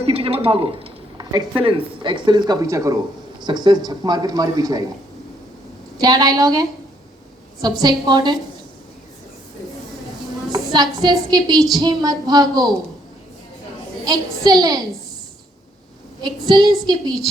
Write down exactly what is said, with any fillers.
के पीछे मत भागो, एक्सेलेंस एक्सेलेंस का पीछा करो, सक्सेस झक मार के तुम्हारे पीछे आएगी। क्या डायलॉग है सबसे इम्पोर्टेंट? सक्सेस के पीछे मत भागो, एक्सेलेंस एक्सेलेंस के पीछे